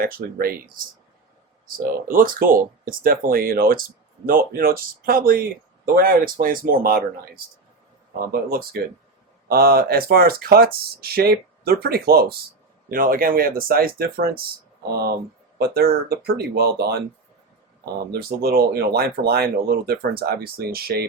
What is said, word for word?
actually raised. So it looks cool. It's definitely, you know, it's no, you know, just probably the way I would explain it's more modernized, um, but it looks good. Uh, as far as cuts, shape, they're pretty close. You know, again, we have the size difference, um, but they're they're pretty well done. Um, there's a little, you know, line for line, a little difference, obviously in shape.